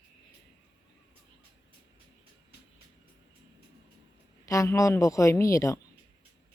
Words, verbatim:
ทางเฮาบ่ค่อยมีดอก